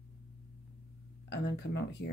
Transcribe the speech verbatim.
and then come out here